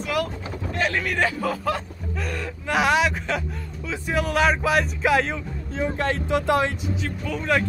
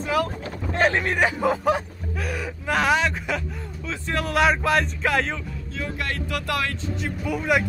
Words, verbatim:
Ele me derrubou na água, o celular quase caiu e eu caí totalmente de bunda aqui.